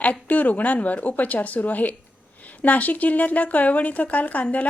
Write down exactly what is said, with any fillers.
Active रुग्णांवर उपचार सुरू आहे. नाशिक जिल्ह्यातल्या कळवण इथं काल कांद्याला